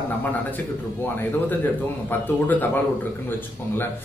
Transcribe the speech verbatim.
நம்ம நினைச்சுக்கிட்டு இருப்போம். ஆனா இருபத்தஞ்சு எடுத்தவங்க பத்து ஓட்டு தபால் ஓட்டு இருக்குன்னு வச்சுக்கோங்களேன்.